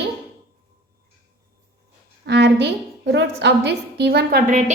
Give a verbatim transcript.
are the roots of this given quadratic